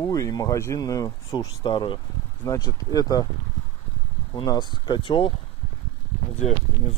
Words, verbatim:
и магазинную сушь старую. Значит, это у нас котел, где внизу